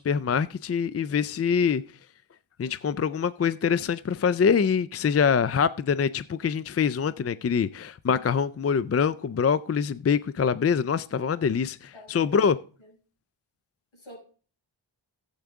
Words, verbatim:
supermarket e, e ver se a gente compra alguma coisa interessante para fazer aí, que seja rápida, né? Tipo o que a gente fez ontem, né? Aquele macarrão com molho branco, brócolis e bacon e calabresa. Nossa, tava uma delícia. Sobrou? So-